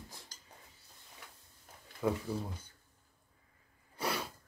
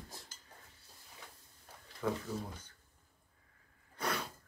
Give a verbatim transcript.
Sofro, moço.